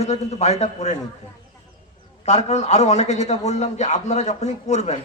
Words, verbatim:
কিন্তু বাড়িটা করে নিতে। তার কারণ আরো অনেকে যেটা বললাম যে আপনারা যখনই করবেন